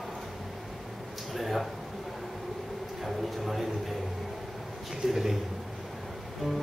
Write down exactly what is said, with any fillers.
อะไรนะครับครับวันนี้จะมาเล่นเพลงคิดถึง